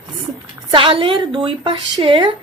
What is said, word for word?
চালের দুই পাশে